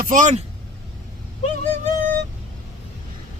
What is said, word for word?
Fun.